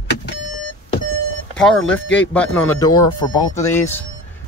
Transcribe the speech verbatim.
power lift gate button on the door for both of these.